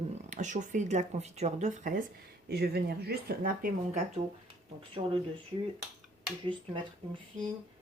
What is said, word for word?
chauffer de la confiture de fraises. Et je vais venir juste napper mon gâteau. Donc sur le dessus, juste mettre une fine